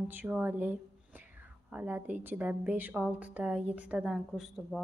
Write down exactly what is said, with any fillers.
Chiroyli holat ichida besh oltita yettitadan kursi bor.